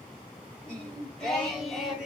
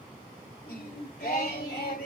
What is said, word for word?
They